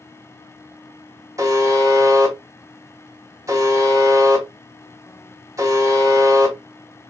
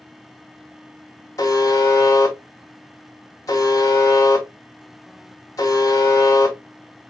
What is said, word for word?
(no speech)